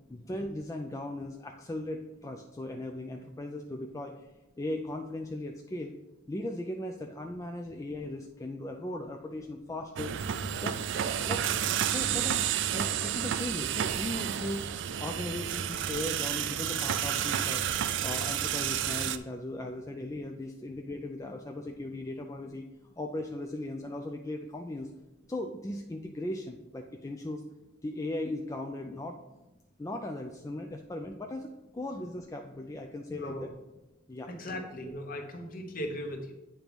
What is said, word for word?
Well-designed governance accelerate trust, so enabling enterprises to deploy A I confidentially at scale. Leaders recognize that unmanaged A I risk can erode reputation faster. Organizations A I governance become a part of the uh, enterprise management. As, as I said earlier, this integrated with uh, cybersecurity, data privacy, operational resilience, and also regulatory compliance. So this integration, like it ensures the A I is grounded not not as an experiment, but as a core business capability. I can say like that. Yeah. Exactly. No, I completely agree with you.